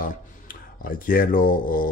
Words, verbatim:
a hielo o